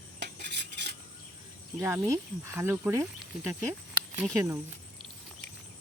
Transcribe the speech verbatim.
যে আমি ভালো করে এটাকে মেখে নেব।